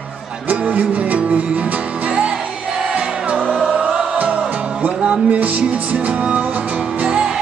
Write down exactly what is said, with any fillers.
I know you hate me. Hey, yeah, oh. Well, I miss you too.